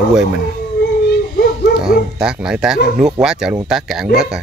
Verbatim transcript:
ở quê mình. Đó, tác nãy tác nước quá trời luôn, tác cạn bớt rồi.